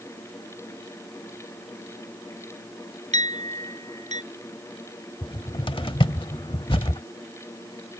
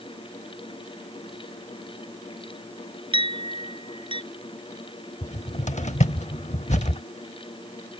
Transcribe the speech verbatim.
(no speech)